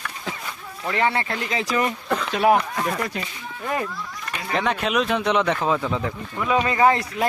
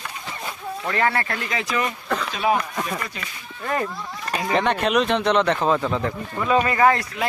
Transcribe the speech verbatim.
पड़िया ने खेली गई छु चलो देखो छु ए केना खेलु छन चलो देखबो चलो देखो बोलो मी गाइस